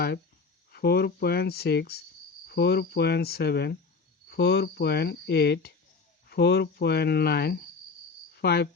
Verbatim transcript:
five, four point six, four point seven, four point eight, four point nine, five